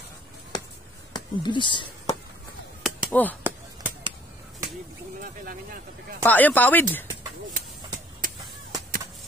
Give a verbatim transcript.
Ang bilis. Oh. Pa, yung pawid.